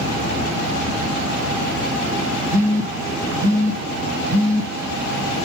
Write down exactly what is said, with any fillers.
(no speech)